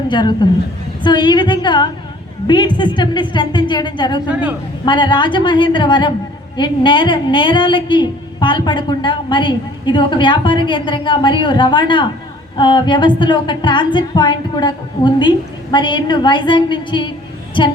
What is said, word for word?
జరుగుతుంది. సో ఈ విధంగా బీట్ సిస్టమ్ని స్ట్రెంథెన్ చేయడం జరుగుతుంది. మన రాజమహేంద్రవరం నేర నేరాలకి పాల్పడకుండా మరి ఇది ఒక వ్యాపార కేంద్రంగా మరియు రవాణా వ్యవస్థలో ఒక ట్రాన్సిట్ పాయింట్ కూడా ఉంది. మరి ఎన్నో వైజాగ్ నుంచి